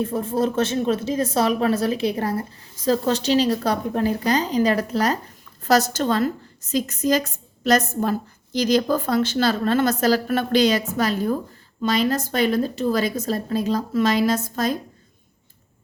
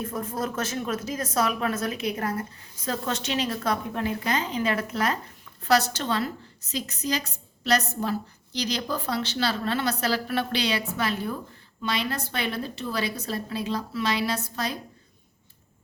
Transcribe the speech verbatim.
Four four question கொடுத்துட்டு இதை solve பண்ண சொல்லி கேட்குறாங்க. ஸோ கொஸ்டின் இங்கே காப்பி பண்ணியிருக்கேன் இந்த இடத்துல. First one six X plus one. இது எப்போ ஃபங்க்ஷனாக இருக்குன்னா நம்ம செலக்ட் பண்ணக்கூடிய எக்ஸ் வேல்யூ மைனஸ் ஃபைவ்லேருந்து டூ வரைக்கும் செலக்ட் பண்ணிக்கலாம். Minus five